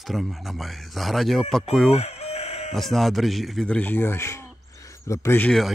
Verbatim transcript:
strom na mojej zahradě, opakuju. A snad vydrží až, teda přežije